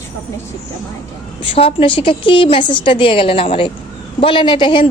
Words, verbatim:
স্বপ্নের শিক্ষা মাকে স্বপ্নের শিক্ষা কি মেসেজটা দিয়ে গেলেন আমারে বলেন এটা